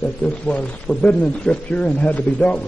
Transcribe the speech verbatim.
that this was forbidden in Scripture and had to be dealt with.